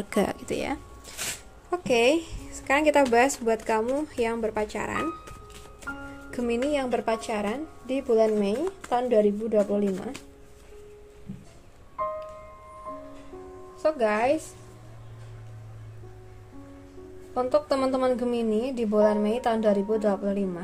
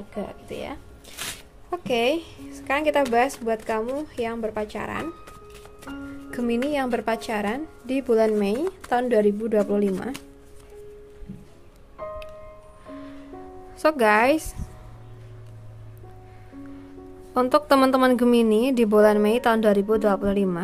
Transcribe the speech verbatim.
keluarga gitu ya. Oke, sekarang kita bahas buat kamu yang berpacaran. Gemini yang berpacaran di bulan Mei tahun dua ribu dua puluh lima. So guys, untuk teman-teman Gemini di bulan Mei tahun dua ribu dua puluh lima,